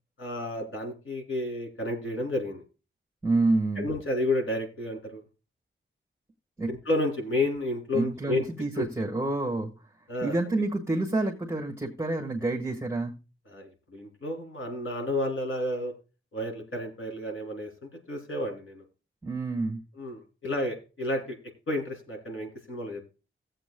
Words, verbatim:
ఆహ్, దానికి కనెక్ట్ జేయడం జరిగింది. ఎక్కడి హ్మ్. నుంచి అది గూడా డైరెక్ట్‌గా అంటారు? ఎక్ ఇంట్లో నుంచి మెయిన్ ఇంట్లో నుంచి ఇంట్లో మెయిన్ నుంచి స్విచ్ నుంచి. తీసొచ్చారు. ఓహ్! ఆ! ఇదంతా అంటే మీకు తెలుసా? లేకపోతే ఎవరైనా చెప్పారా? ఎవరైనా గైడ్ జేసారా? ఆ! ఇప్పుడు ఇంట్లో మా నాన్న వాళ్ళలాగా వైర్లు కరెంట్ వైర్లు గాని ఏమన్నా యేస్తుంటే చూసేవాడిని నేను. హ్మ్. హ్మ్. ఇలాగే ఇలాంటివి ఎక్కువ ఇంట్రెస్ట్ నాకని 'వెంకి' సినిమాలో చెప్